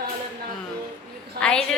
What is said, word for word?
ఐదు